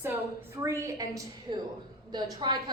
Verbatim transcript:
So three and two. The tricuspid